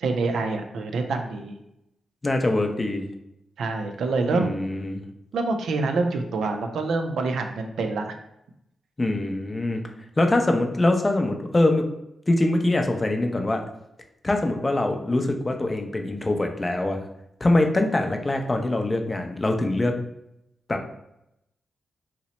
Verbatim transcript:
เทรน เอ ไอ อ่ะเออได้ตังค์ดีน่าจะเวิร์กดีใช่ก็เลยอืเริ่มมเริ่มโอเคนะเริ่มอยู่ตัวแล้วก็เริ่มบริหารเงินเป็นละอืมแล้วถ้าสมมติแล้วถ้าสมมติเออจริงๆเมื่อกี้เนี่ยสงสัยนิดนึงก่อนว่าถ้าสมมติว่าเรารู้สึกว่าตัวเองเป็น introvert แล้วอะทำไมตั้งแต่แรกๆตอนที่เราเลือกงานเราถึงเลือกแบบ